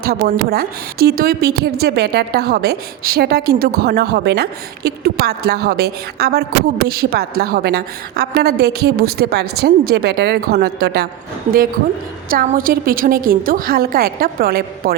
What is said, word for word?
কথা বন্ধুরা, চিতই পিঠের যে ব্যাটারটা হবে সেটা কিন্তু ঘন হবে না, একটু পাতলা হবে, আবার খুব বেশি পাতলা হবে না। আপনারা দেখে বুঝতে পারছেন যে ব্যাটারের ঘনত্বটা। দেখুন চামচের পিছনে কিন্তু হালকা একটা প্রলেপ পড়ে।